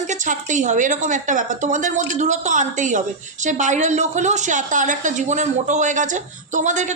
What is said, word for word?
কে ছাড়তেই হবে, এরকম একটা ব্যাপার। তোমাদের মধ্যে দূরত্ব আনতেই হবে, সে বাইরের লোক হলেও সে তার একটা জীবনের মোটো হয়ে গেছে, তোমাদেরকে